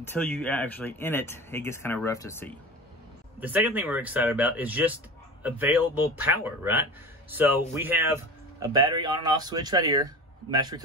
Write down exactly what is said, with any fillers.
until you actually in it, it gets kind of rough to see. The second thing we're excited about is just available power, right? So we have a battery on and off switch right here, match